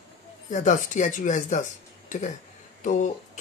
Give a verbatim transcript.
या दस T H U S दस, ठीक है। तो